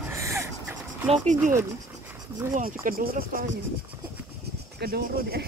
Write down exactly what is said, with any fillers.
Loki jud. Buang cek kedua rasanya. Kedua dia.